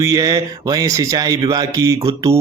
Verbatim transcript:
हुई है। वहीं सिंचाई विभाग की घुत्तू